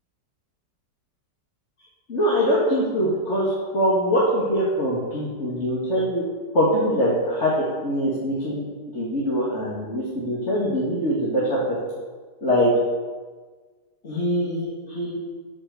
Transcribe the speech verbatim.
No, I don't think so because from what you hear from people, they will tell you, from people that had experience meeting Davido and Whiskey, they will tell you Davido is a better person. Like he he